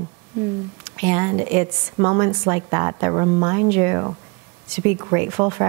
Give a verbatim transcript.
Mm. And it's moments like that that remind you to be grateful for